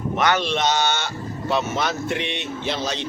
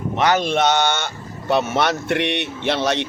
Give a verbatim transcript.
malah pemantri yang lagi